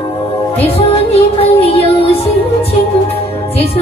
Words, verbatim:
别说你们有心情，介绍